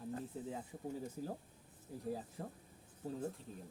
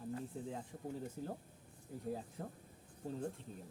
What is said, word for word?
আর নিচে যে একশো পনেরো ছিল এই সেই একশো পনেরো থেকে গেল।